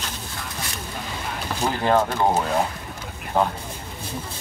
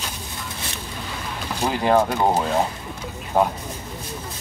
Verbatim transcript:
注意听啊，这落尾啊，啊。